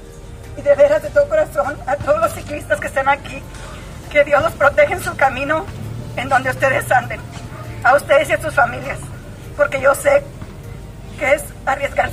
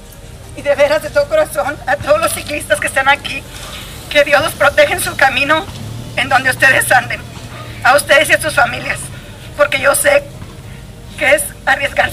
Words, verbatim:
Y de veras, de todo corazón, a todos los ciclistas que están aquí, que Dios los proteja en su camino, en donde ustedes anden, a ustedes y a sus familias, porque yo sé que es arriesgarse